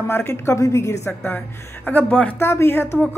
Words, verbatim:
Market कभी भी गिर सकता है। अगर बढ़ता भी है तो वो